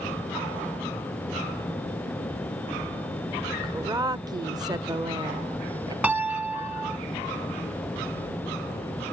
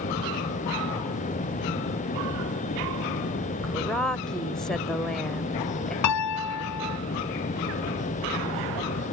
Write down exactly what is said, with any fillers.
"Rocky," said the lamb.